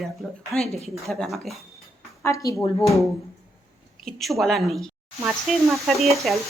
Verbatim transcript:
রাখলো, ওখানেই রেখে দিতে হবে আমাকে। আর কি বলবো, কিচ্ছু বলার নেই। মাছের মাথা দিয়ে চাল